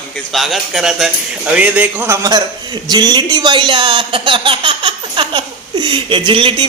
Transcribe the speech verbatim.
के स्वागत करा था। अब ये देखो हमार जिल्लिटी बाइला ये जिल्लिटी